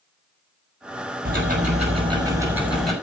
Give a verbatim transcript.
(no speech)